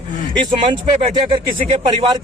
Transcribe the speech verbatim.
इस मंच पे बैठे अगर किसी के परिवार